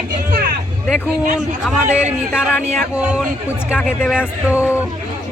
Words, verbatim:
দেখুন আমাদের মিতা রানী এখন ফুচকা খেতে ব্যস্ত।